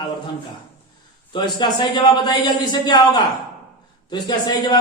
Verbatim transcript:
आवर्धन का। तो इसका सही जवाब बताइए जल्दी से क्या होगा। तो इसका सही जवाब